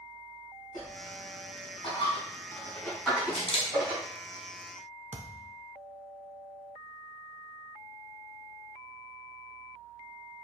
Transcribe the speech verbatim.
(no speech)